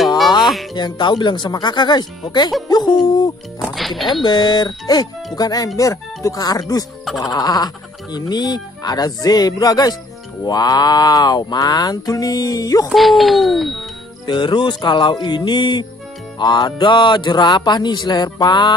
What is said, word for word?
Wah, yang tahu bilang sama kakak guys. Oke, yuhu. Masukin ember. Eh, bukan ember, itu kardus. Wah, ini ada zebra guys. Wow, mantul nih. Yuhu. Terus kalau ini ada jerapah nih, Slayer Pak.